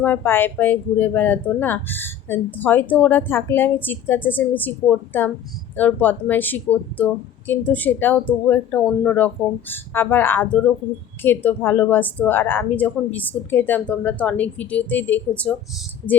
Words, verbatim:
সময় পায়ে পায়ে ঘুরে বেড়াতো না, হয়তো ওরা থাকলে আমি চিৎকার চেঁচামেচি করতাম, ওর বদমাইশি করতো, কিন্তু সেটাও তবু একটা অন্য রকম। আবার আদরও খেত, ভালোবাসতো। আর আমি যখন বিস্কুট খেতাম, তোমরা তো অনেক ভিডিওতেই দেখেছো যে